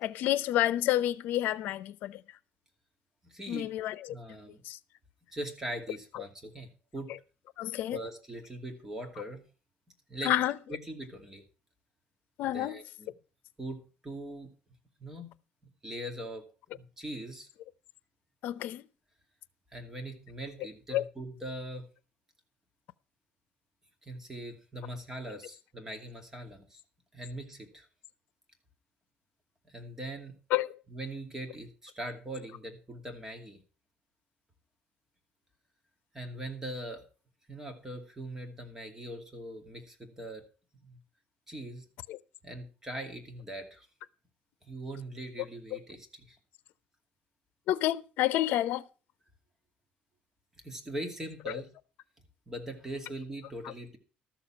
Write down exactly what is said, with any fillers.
At least once a week we have Maggie for dinner. Maybe See, once in two um, weeks. just try this once, okay? Put Okay. first little bit water, like Uh-huh. little bit only. Uh-huh. Then put two, you know, layers of cheese, Okay. and when it melted, then put the, you can say, the masalas, the Maggi masalas, and mix it. And then when you get it start boiling, then put the Maggi. And when the, you know, after a few minutes, the Maggi also mix with the cheese, and try eating that. You won't believe, really very tasty. Okay. I can try that. It's very simple, but the taste will be totally different.